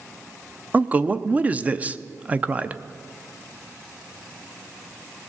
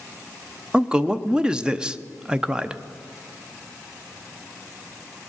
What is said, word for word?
"Uncle, what wood is this?" I cried.